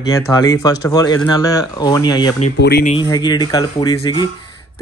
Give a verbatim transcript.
थाली first of all ये ओह नहीं आई अपनी पूरी नहीं हैगी जी कल पूरी सीगी